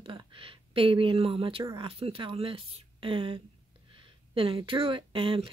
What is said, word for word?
the baby and mama giraffe and found this, and then I drew it and